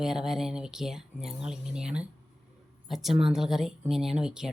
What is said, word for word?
വേറെ വേറെ വെക്കുക. ഞങ്ങൾ ഇങ്ങനെയാണ് പച്ചമാന്തൽ കറി ഇങ്ങനെയാണ് വെക്കുക.